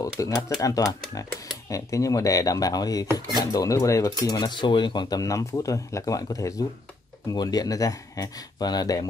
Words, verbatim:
tự ngắt rất an toàn. Đấy. Đấy, thế nhưng mà để đảm bảo thì các bạn đổ nước vào đây và khi mà nó sôi lên khoảng tầm năm phút thôi là các bạn có thể rút nguồn điện nó ra. Đấy. Và là để một